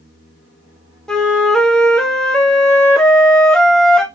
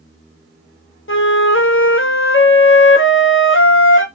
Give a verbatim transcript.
(no speech)